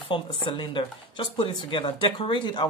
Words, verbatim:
form a cylinder. Just put it together, decorate it out